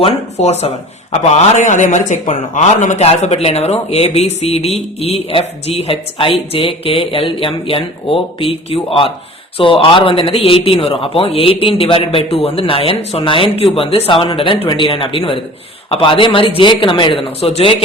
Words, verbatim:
One four seven. அப்போ ஆரையும் அதே மாதிரி செக் பண்ணணும். ஆர் நமக்கு ஆல்பபெட்ல என்ன வரும்? ஏ B C D E F G H I J K L M N O B Q R. So R வந்து என்னது? எயிட்டீன் வரும். அப்போ எயிட்டீன் டிவைடட் பை டூ வந்து நைன். சோ நைன் கியூப் வந்து seven hundred and twenty nine அப்படின்னு வருது. அப்போ அதே மாதிரி ஜேக்கு நம்ம எழுதணும். So J